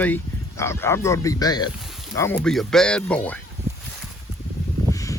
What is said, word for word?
I'm going to be bad. I'm going to be a bad boy.